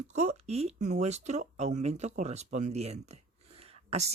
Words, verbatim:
y nuestro aumento correspondiente. Así